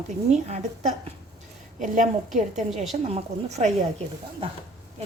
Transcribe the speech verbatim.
ഇനി അടുത്ത എല്ലാം മുക്കിയെടുത്തതിന് ശേഷം നമുക്കൊന്ന് ഫ്രൈ ആക്കിയെടുക്കാം.